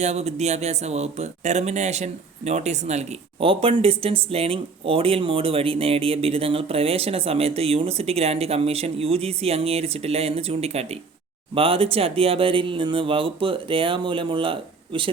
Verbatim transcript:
പഞ്ചാബ് വിദ്യാഭ്യാസ വകുപ്പ് termination notice നൽകി. Open distance learning ODL mode വഴി നേടിയ ബിരുദങ്ങൾ പ്രവേശന സമയത്ത് university grant commission U G C അംഗീകരിച്ചിട്ടില്ല എന്ന് ചൂണ്ടിക്കാട്ടി. ബാധിച്ച അധ്യാപകരിൽ നിന്ന് വകുപ്പ് രേഖാമൂലമുള്ള